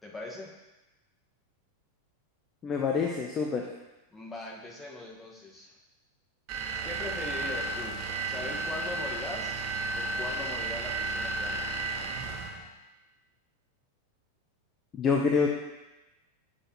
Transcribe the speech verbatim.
¿Te parece? Me parece, súper. Va, empecemos entonces. ¿Qué preferirías tú? ¿Saber cuándo morirás o cuándo morirá la persona que amas? Yo creo